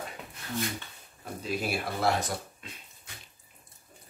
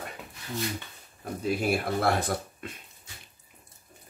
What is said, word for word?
अब देखेंगे अल्लाह सब।